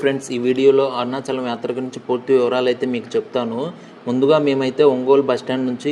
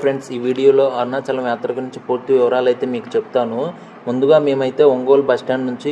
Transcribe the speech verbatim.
Friends, ఈ వీడియోలో అరుణాచలం యాత్ర గురించి పూర్తి వివరాలు అయితే మీకు చెప్తాను. ముందుగా మేమైతే ఒంగోలు బస్ స్టాండ్ నుంచి